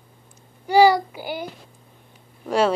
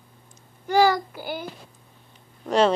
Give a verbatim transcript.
Wilkie. Willie.